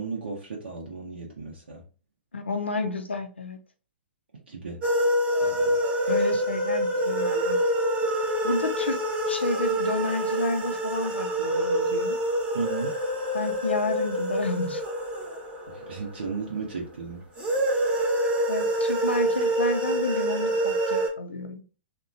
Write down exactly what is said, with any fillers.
Onu gofret aldım, onu yedim mesela. Onlar güzel, evet. Gibi. Öyle şeyler güzel. Burada Türk şeyleri, dönercilerde falan bakmıyor. Hı. Belki yarın gidermiş. Canınız mı çektirdin? Evet, Türk marketlerden bir limonlu podcast alıyorum.